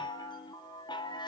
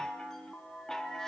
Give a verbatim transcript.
(no speech)